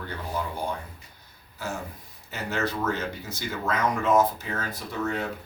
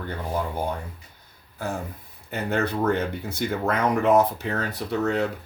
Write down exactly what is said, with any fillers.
we're giving a lot of volume. Um, and there's rib. You can see the rounded off appearance of the rib.